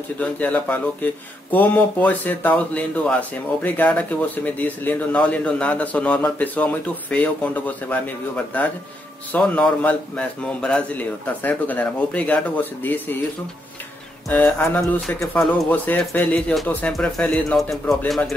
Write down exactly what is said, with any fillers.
Estudante, ela falou que como pode ser tão lindo assim. Obrigada que você me disse lindo, não lindo nada, sou normal, pessoa muito feio quando você vai me ver, verdade? Sou normal mesmo, brasileiro, tá certo, galera? Obrigado, você disse isso. Uh, Ana Lúcia que falou, você é feliz, eu tô sempre feliz, não tem problema.